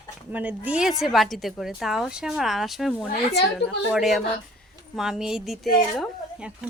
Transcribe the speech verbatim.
মানে দিয়েছে বাটিতে করে, তাও সে আমার আনার সময় মনেই ছিল না। পরে আবার মামি এই দিতে এলো, এখন